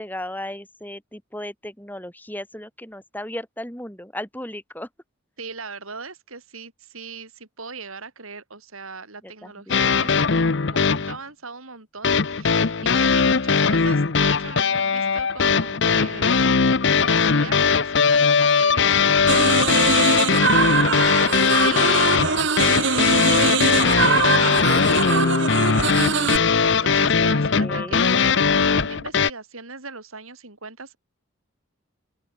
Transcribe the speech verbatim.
llegado a ese tipo de tecnología, solo que no está abierta al mundo, al público. Sí, la verdad es que sí, sí, sí puedo llegar a creer, o sea, la Yo tecnología también. como que ha avanzado un montón y muchas veces, de hecho, lo hemos visto como eh, ejemplos Ok. investigaciones de los años cincuenta